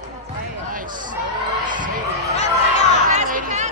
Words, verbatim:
Nice.